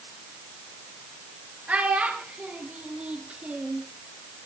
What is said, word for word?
I actually need to